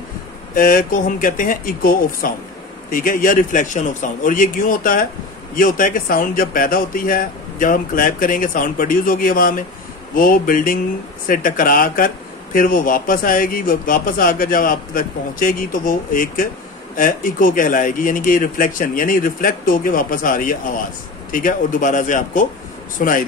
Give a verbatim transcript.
को हम कहते हैं इको ऑफ साउंड, ठीक है, या रिफ्लेक्शन ऑफ साउंड। और ये क्यों होता है? ये होता है कि साउंड जब पैदा होती है, जब हम क्लैप करेंगे साउंड प्रोड्यूस होगी हवा में, वो बिल्डिंग से टकरा कर फिर वो वापस आएगी, वापस आकर जब आप तक पहुंचेगी तो वो एक इको कहलाएगी, यानी कि रिफ्लेक्शन, यानी रिफ्लेक्ट होके वापस आ रही है आवाज, ठीक है, और दोबारा से आपको सुनाई